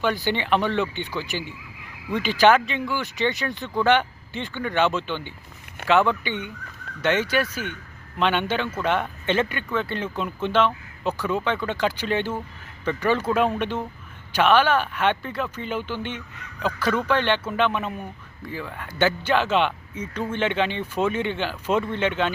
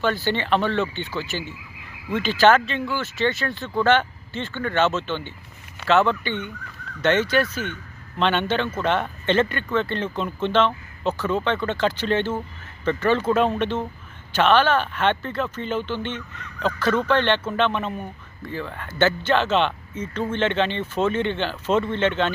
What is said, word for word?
పాలసీని అమల్లోకి తీసుకొచ్చింది. వీటి ఛార్జింగ్ స్టేషన్స్ కూడా తీసుకుని రాబోతోంది. కాబట్టి దయచేసి మనందరం కూడా ఎలక్ట్రిక్ వెహికల్ని కొనుక్కుందాం. ఒక్క రూపాయి కూడా ఖర్చు లేదు, పెట్రోల్ కూడా ఉండదు, చాలా హ్యాపీగా ఫీల్ అవుతుంది. ఒక్క రూపాయి లేకుండా మనము దర్జాగా ఈ టూ వీలర్ కానీ ఫోర్ వీలర్ ఫోర్ వీలర్ కానీ